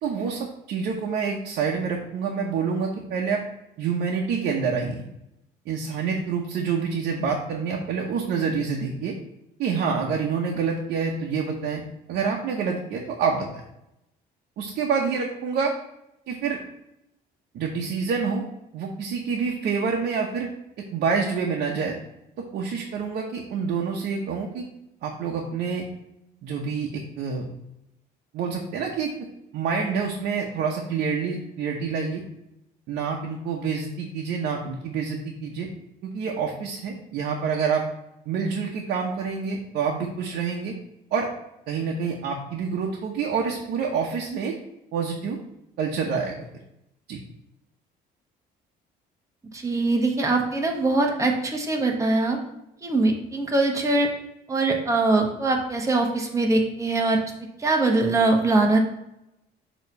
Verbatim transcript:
तो वो सब चीज़ों को मैं एक साइड में रखूँगा, मैं बोलूँगा कि पहले आप ह्यूमैनिटी के अंदर आइए। इंसानियत के रूप से जो भी चीज़ें बात करनी है, आप पहले उस नज़रिए से देखिए कि हाँ, अगर इन्होंने गलत किया है तो ये बताएँ, अगर आपने गलत किया है तो आप बताएँ। उसके बाद ये रखूँगा कि फिर जो डिसीज़न हो वो किसी की भी फ़ेवर में या फिर एक बायस्ड वे में ना जाए। तो कोशिश करूँगा कि उन दोनों से ये कहूँ कि आप लोग अपने जो भी एक बोल सकते हैं ना कि एक माइंड है उसमें थोड़ा-सा क्लियरली क्लियरिटी लाइए। ना आप इनको बेइज़्ज़ती कीजिए, ना आप इनकी बेइज़्ज़ती कीजिए, क्योंकि ये ऑफ़िस है, यहाँ पर अगर आप मिल-जुल के काम करेंगे तो आप भी खुश रहेंगे और कहीं न कहीं आपकी भी ग्रोथ होगी और इस पूरे ऑफ़िस में एक पॉज़िटिव कल्चर आएगा फिर। जी। जी, देखिए आपने ना बहुत अच्छे से बताया कि मीटिंग कल्चर और अ, को आप कैसे ऑफ़िस में देखते हैं और उसमें क्या बदलाव लाना